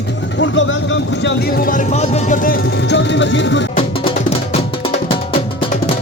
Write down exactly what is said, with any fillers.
उनको वेलकम खुश आमदीद हमारे पास पेश करते हैं चौधरी मजीद।